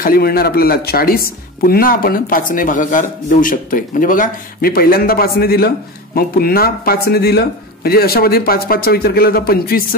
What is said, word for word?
खाली मिळणार आपल्याला चाळीस. पुन्हा आपण पाचने भागाकार देऊ शकतोय. म्हणजे बघा मी पहिल्यांदा पाचने दिलं, मग पुन्हा पाचने दिलं, म्हणजे अशा पद्धतीने पाच पाचचा विचार केला तर पंचवीस